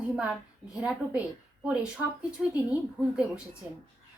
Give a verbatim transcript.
মহিমার ঘেরাটোপে পড়ে সব কিছুই তিনি ভুলতে বসেছেন।